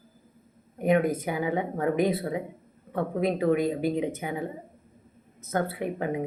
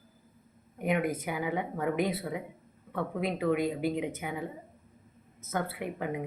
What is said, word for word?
என்னுடைய சேனலை மறுபடியும் சொல்கிறேன், பப்புவின் தோழி அப்படிங்கிற சேனலை சப்ஸ்கிரைப் பண்ணுங்கள்.